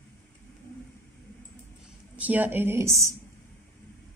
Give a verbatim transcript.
Here it is.